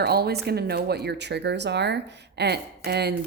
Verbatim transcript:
You're always going to know what your triggers are, and, and